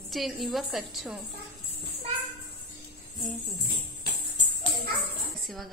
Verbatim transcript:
Still ಇವಾಗ ಕಚ್ಚು ಇವಾಗ